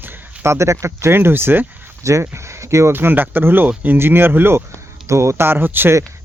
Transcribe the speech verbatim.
তাদের একটা ট্রেন্ড হয়েছে যে কেউ একজন ডাক্তার হলো, ইঞ্জিনিয়ার হলো, তো তার হচ্ছে